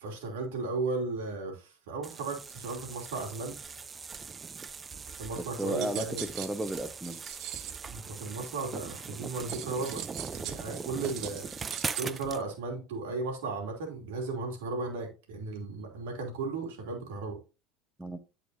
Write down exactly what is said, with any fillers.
فاشتغلت الأول آه، في أول اشتغلت اشتغلت في مصنع أسمنت. في مصنع طب ايه كهربائي. علاقة الكهرباء بالأسمنت؟ في المصنع كان في مهندسين كهرباء. يعني كل ال كل فرع أسمنت وأي مصنع عامة لازم مهندس كهرباء هناك، لأن الم- المكن كله شغال بكهرباء. آه.